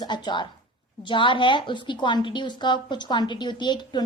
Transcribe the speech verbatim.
अचार। जार है, उसकी क्वांटिटी, उसका कुछ क्वांटिटी होती है